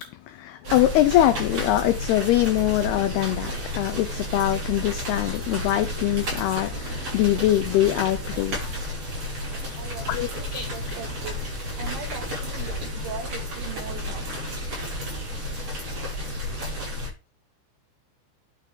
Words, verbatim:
Oh, exactly. Uh, it's uh, way more uh, than that. Uh, it's about understanding why things are the way they are today. I appreciate the perspective. I might actually enjoy history more now.